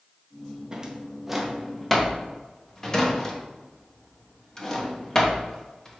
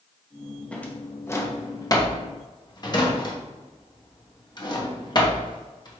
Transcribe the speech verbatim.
(no speech)